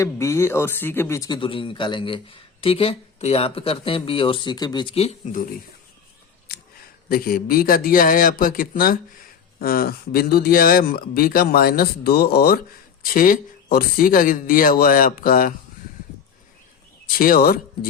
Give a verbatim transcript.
B और सी के बीच की दूरी निकालेंगे। ठीक है, तो यहाँ पे करते हैं बी और सी के बीच की दूरी। देखिए बी का दिया है आपका कितना आ, बिंदु दिया है बी का माइनस दो और छः, और सी का दिया हुआ है आपका छः और